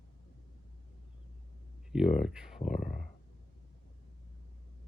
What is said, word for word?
He works for